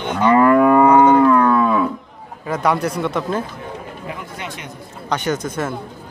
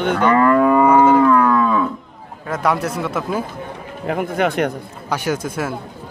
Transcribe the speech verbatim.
এটার দাম চাইছেন কত আপনি? এখন তো আশি আছে। আশি হাজার চাইছেন।